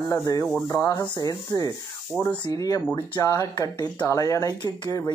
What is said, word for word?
அல்லது ஒன்றாக சேர்த்து ஒரு சிறிய முடிச்சாக கட்டி தலையணைக்கு கீழ்